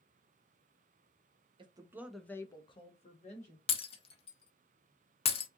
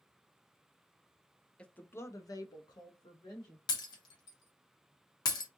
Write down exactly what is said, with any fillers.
If the blood of Abel called for vengeance,